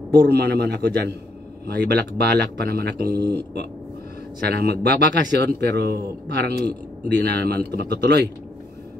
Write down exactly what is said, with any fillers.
purma naman ako dyan. May balak-balak pa naman akong oh, sanang magbabakasyon, pero parang hindi na naman matutuloy.